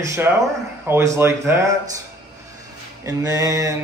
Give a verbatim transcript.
Shower, always like that. And then